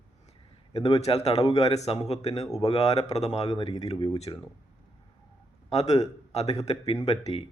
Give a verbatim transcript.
എന്ന് വെച്ചാൽ തടവുകാരെ സമൂഹത്തിന് ഉപകാരപ്രദമാകുന്ന രീതിയിൽ ഉപയോഗിച്ചിരുന്നു. അത് അദ്ദേഹത്തെ പിൻപറ്റി